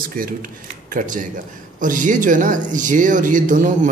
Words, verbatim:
Square root cut जाएगा। और ये जो है ना, ये और ये दोनों